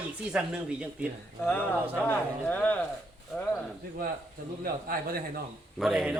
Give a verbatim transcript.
อีกซีซั่นหนึ่งที่ยังติดเออเออเออนึกว่าสรุปแล้วอ้ายบ่ได้ให้น้องบ่ได้ให้น้อง